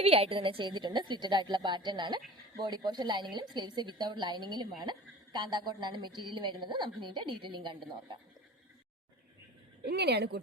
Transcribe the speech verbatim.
Heavy ആയിട്ട് തന്നെ ചെയ്തിട്ടുണ്ട്. സ്ലിറ്റഡ് ആയിട്ടുള്ള പാറ്റേൺ ആണ്. Body portion ലൈനിങ്ങിലും sleeves without ലൈനിങ്ങിലുമാണ്. Kantha cotton ആണ് മെറ്റീരിയൽ വരുന്നത്. നമുക്ക് ഇതിന്റെ ഡീറ്റെയിലിംഗ് കണ്ടു നോക്കാം. ഇങ്ങനെയാണ്